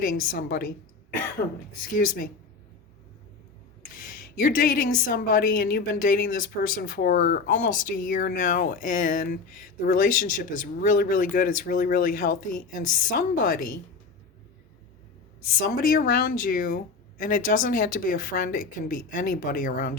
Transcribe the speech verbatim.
dating somebody. Excuse me. You're dating somebody and you've been dating this person for almost a year now, and the relationship is really, really good. It's really, really healthy. And somebody, somebody around you, and it doesn't have to be a friend, it can be anybody around